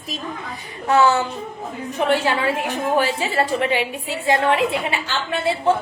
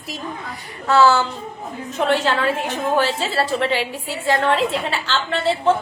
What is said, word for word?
ষোলোই জানুয়ারি থেকে শুরু হয়েছে, যেটা চলবে টোয়েন্টি সিক্স জানুয়ারি, যেখানে আপনাদের